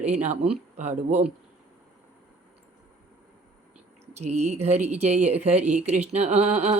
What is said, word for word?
நாமும் பாடுவோம். ஜெய் ஹரி ஜெய ஹரி கிருஷ்ணா.